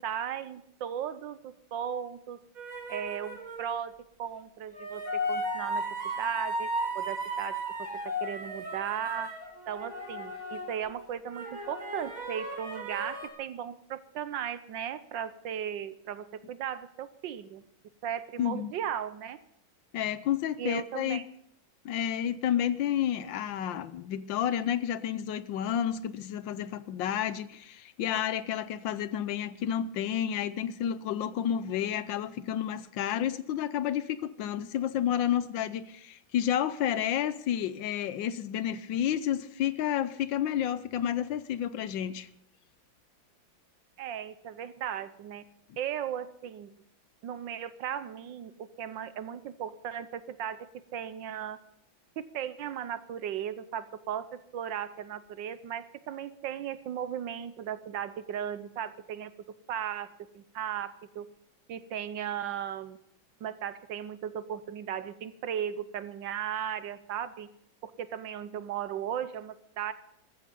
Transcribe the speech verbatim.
pensar em todos os pontos, é, os prós e contras de você continuar na sua cidade ou da cidade que você está querendo mudar. Então, assim, isso aí é uma coisa muito importante, você ir para um lugar que tem bons profissionais, né, para para você cuidar do seu filho. Isso é primordial, uhum. né? É, com certeza. E, também... é, e também tem a Vitória, né, que já tem dezoito anos, que precisa fazer faculdade, e a área que ela quer fazer também aqui não tem, aí tem que se locomover, acaba ficando mais caro, isso tudo acaba dificultando. E se você mora numa cidade que já oferece é, esses benefícios, fica, fica melhor, fica mais acessível para a gente. É, isso é verdade, né? Eu, assim, no meio, para mim, o que é, é muito importante é a cidade que tenha, que tenha uma natureza, sabe? Que eu possa explorar essa natureza, mas que também tenha esse movimento da cidade grande, sabe? Que tenha tudo fácil, assim, rápido, que tenha... uma cidade que tenha muitas oportunidades de emprego para minha área, sabe? Porque também onde eu moro hoje é uma cidade